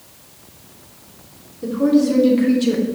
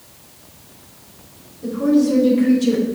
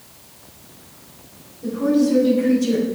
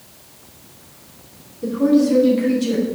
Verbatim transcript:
The poor deserted creature